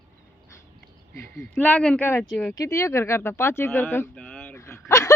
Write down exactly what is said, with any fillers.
लागण करायची होय. किती एकर करता? पाच एकर का?